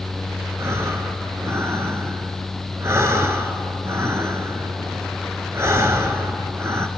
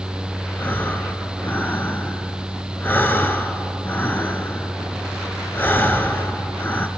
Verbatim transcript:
(no speech)